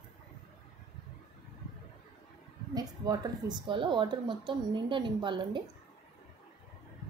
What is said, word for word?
Next water తీసుకోవాలా, water మొత్తం నిండా నింపాలండి.